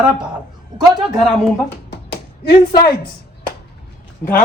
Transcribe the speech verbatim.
Bharabhara. Ukotogara mumba inside